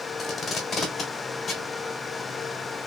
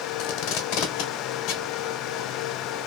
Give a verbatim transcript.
(no speech)